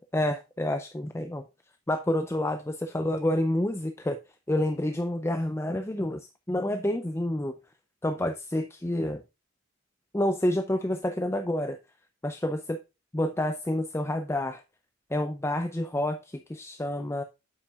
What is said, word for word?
É, eu acho que não tem não. Mas por outro lado, você falou agora em música, eu lembrei de um lugar maravilhoso. Não é bem vinho, então pode ser que não seja para o que você está querendo agora, mas para você botar assim no seu radar. É um bar de rock que chama